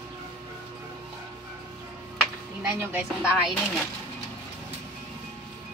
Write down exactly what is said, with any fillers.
Tingnan nyo guys kung kakainin niya.